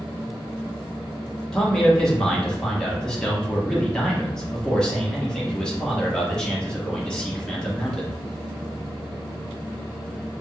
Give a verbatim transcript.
Tom made up his mind to find out if the stones were really diamonds before saying anything to his father about the chances of going to seek Phantom Mountain.